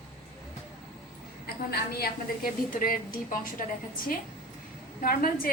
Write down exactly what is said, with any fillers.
এখন আমি আপনাদেরকে ভিতরের ডিপ অংশটা দেখাচ্ছি। নর্মাল যে